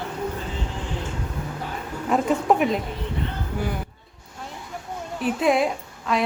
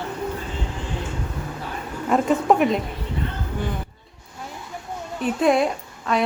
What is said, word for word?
अरे कसं पकडले इथे